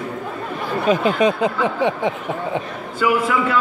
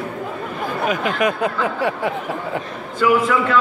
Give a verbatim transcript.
So some